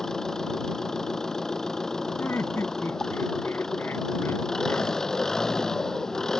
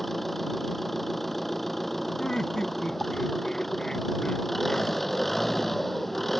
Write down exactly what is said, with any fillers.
(no speech)